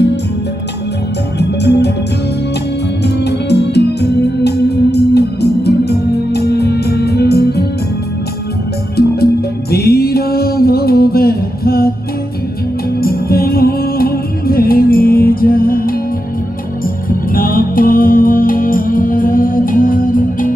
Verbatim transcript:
বিরহ ব্যথাতে মন ভেঙে যায় না পাওয়া